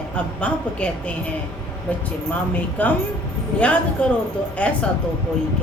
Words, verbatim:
अब बाप कहते हैं बच्चे माँ में कम, याद करो तो ऐसा तो कोई